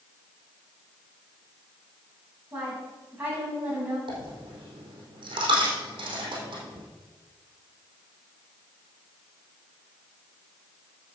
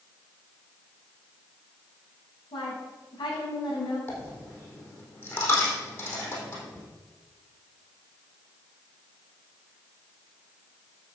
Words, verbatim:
Why? I don't want to know.